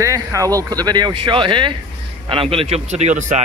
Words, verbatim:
I will cut the video short here and I'm going to jump to the other side.